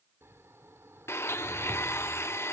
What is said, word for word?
(no speech)